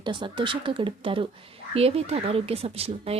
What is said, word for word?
సంతోషంగా గడుపుతారు. ఏవైతే అనారోగ్య సమస్యలు ఉన్నాయో